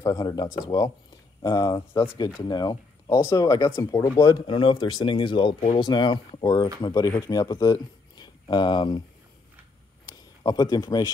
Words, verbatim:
five hundred nuts as well. Uh, so that's good to know. Also, I got some portal blood. I don't know if they're sending these with all the portals now, or if my buddy hooked me up with it. Um, I'll put the information